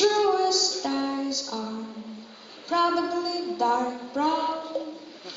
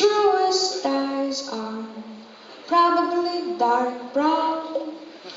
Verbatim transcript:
truest eyes are probably dark brown.